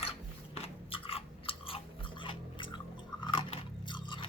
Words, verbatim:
(no speech)